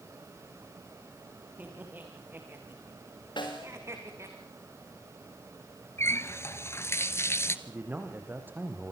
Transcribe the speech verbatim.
Did not at that time, however.